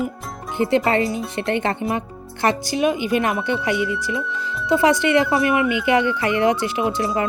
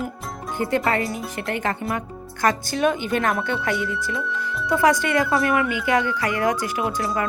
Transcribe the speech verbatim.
খেতে পারিনি, সেটাই কাকিমা খাচ্ছিল, ইভেন আমাকেও খাইয়ে দিচ্ছিল। তো ফার্স্টেই দেখো আমি আমার মেয়েকে আগে খাইয়ে দেওয়ার চেষ্টা করছিলাম, কারণ